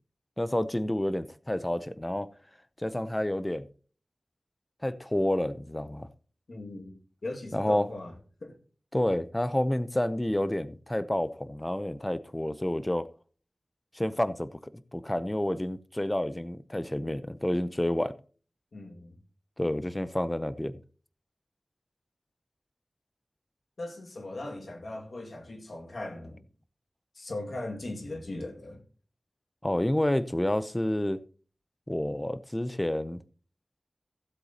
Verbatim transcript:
那时候进度有点太超前，然后加上它有点太拖了，你知道吗？嗯，尤其是动画。对，它后面战力有点太爆棚，然后有点太拖了，所以我就先放着不不看，因为我已经追到已经太前面了，都已经追完了。嗯，对，我就先放在那边。那是什么让你想到会想去重看重看《进击的巨人》呢？哦，因为主要是我之前